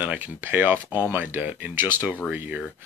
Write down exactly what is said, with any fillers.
and I can pay off all my debt in just over a year